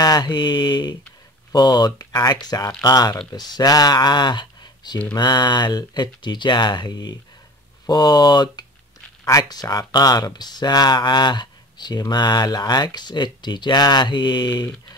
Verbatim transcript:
هي فوق عكس عقارب الساعة شمال اتجاهي فوق عكس عقارب الساعة شمال عكس اتجاهي